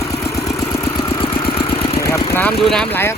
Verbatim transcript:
นี่ครับน้ำดูน้ำไหลครับ